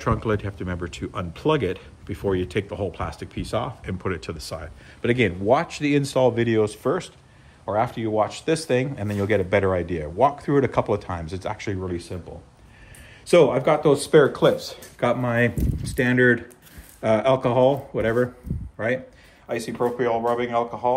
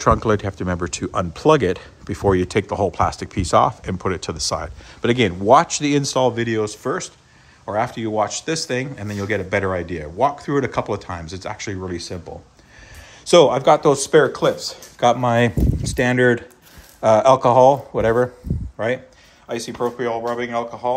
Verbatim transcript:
trunk lid, you have to remember to unplug it before you take the whole plastic piece off and put it to the side. But again, watch the install videos first, or after you watch this thing, and then you'll get a better idea. Walk through it a couple of times. It's actually really simple. So I've got those spare clips. Got my standard uh, alcohol, whatever, right? Isopropyl rubbing alcohol.